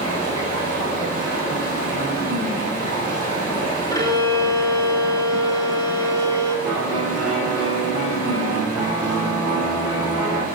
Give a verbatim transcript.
(no speech)